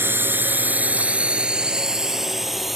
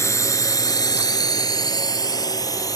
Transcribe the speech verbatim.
(no speech)